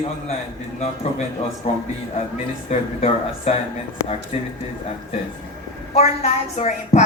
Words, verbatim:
online did not prevent us from being administered with our assignments, activities, and tests. Our lives were impacted.